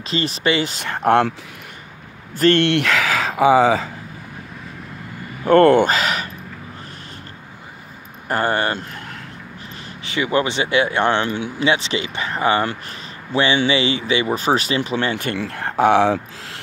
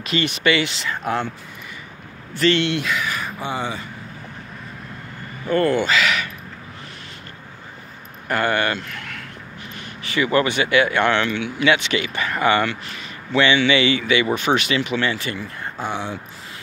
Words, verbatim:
key space. Um, the uh, oh uh, shoot, what was it? Um, Netscape. Um, when they they were first implementing. Uh,